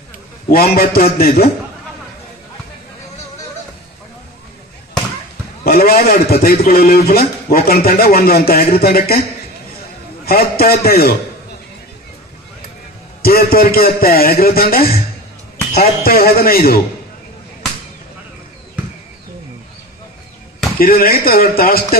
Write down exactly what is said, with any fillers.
ಒಂಬತ್ತು ಹದಿನೈದು ಬಲವಾದ ಆಡುತ್ತ ತೆಗೆದುಕೊಳ್ಳಲು ಲಿವರ್ಪೂಲ್. ಗೋಕರ್ಣ ತಂಡ ಒಂದು ಅಂಕ ಅಗ್ರಿ ತಂಡಕ್ಕೆ. ಹತ್ತು ಹದಿನೈದು ಚೇತರಿಕೆ ಹತ್ತ ಅಗ್ರಿ ತಂಡ. ಹತ್ತು ಹದಿನೈದು ಕಿರಿ ನಗಿತ ಹೊರತ ಅಷ್ಟೇ